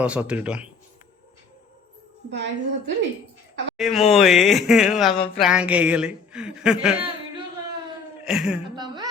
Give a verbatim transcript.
ସତୁରି ଟଙ୍କା ମୁଁ ବାବା ପ୍ରାଙ୍କ ହେଇଗଲେ।